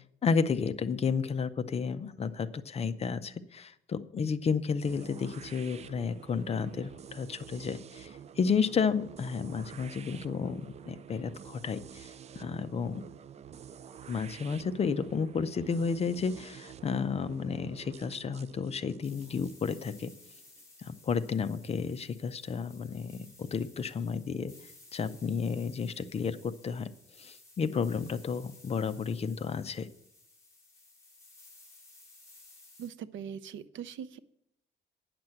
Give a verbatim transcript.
আগে থেকেই একটা গেম খেলার প্রতি আলাদা একটা চাহিদা আছে। তো এই যে গেম খেলতে, খেলতে দেখেছি প্রায় এক ঘন্টা দেড় ঘন্টা চলে যায়। এই জিনিসটা হ্যাঁ, মাঝে, মাঝে কিন্তু মানে ব্যাঘাত ঘটায়। আ এবং মাঝে, মাঝে তো এরকমও পরিস্থিতি হয়ে যায় যে আ মানে সেই কাজটা হয়তো সেইদিন ডিউ পড়ে থাকে। আ পরের দিন আমাকে সেই কাজটা মানে অতিরিক্ত সময় দিয়ে চাপ নিয়ে জিনিসটা ক্লিয়ার করতে হয়। এই প্রবলেমটা তো বরাবরই কিন্তু আছে। বুঝতে পেরেছি। তো সেক্ষে